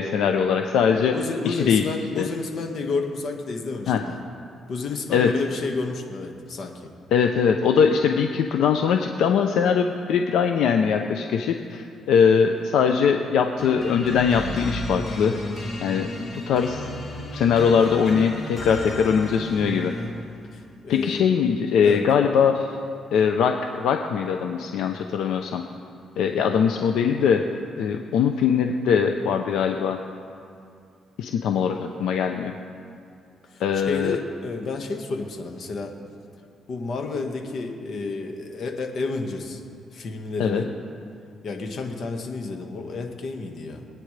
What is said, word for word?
senaryo olarak sadece Buz iş Business'ı ben, değişikti. Business'ı ben de gördüm sanki de izlememiştim. Heh. Business'ı ben de böyle bir Evet. şey görmüştüm evet sanki. Evet evet. O da işte Beekeeper'dan sonra çıktı ama senaryo birebir aynı yani yaklaşık eşit. Ee, sadece yaptığı, önceden yaptığı iş farklı. Yani bu tarz senaryolarda oynayıp tekrar tekrar önümüze sunuyor gibi. Peki şey miydi? Ee, galiba e, Rock, Rock mıydı adamın ismi yanlış hatırlamıyorsam. E, ya adamın ismi o değil de e, onun filmleri de vardı galiba. İsmi tam olarak aklıma gelmiyor. Şeyde Ee, e, ben şey sorayım sana mesela bu Marvel'deki e, A- A- Avengers filmlerinin evet. ya geçen bir tanesini izledim. O Endgame miydi ya?